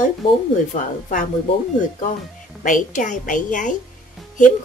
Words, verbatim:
với bốn người vợ và mười bốn người con, bảy trai bảy gái. Hiếm